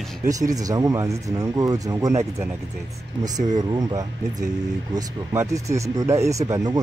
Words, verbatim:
Veshiri dzangu manzi dzinongo dzinongonakidza nakidza idzi. Musewe rumba nedze gospel. Matiste ndoda ese bandongo